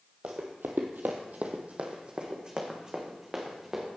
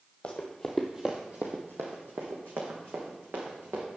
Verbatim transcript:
(no speech)